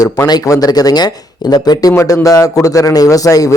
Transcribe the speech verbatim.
விற்பனைக்கு வந்திருக்குதுங்க. இந்த பெட்டி மட்டும்தான் கொடுத்துறேன் விவசாயி